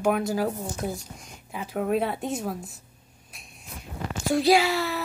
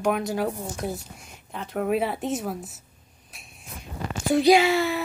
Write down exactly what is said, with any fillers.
Barnes and Noble, because that's where we got these ones. So yeah.